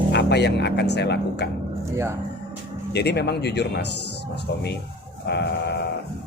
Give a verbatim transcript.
apa yang akan saya lakukan. Iya. Jadi memang jujur Mas Mas Tommy, uh,